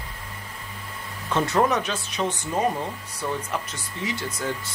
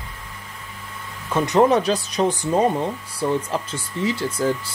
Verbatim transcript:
Controller just shows normal, so it's up to speed. It's at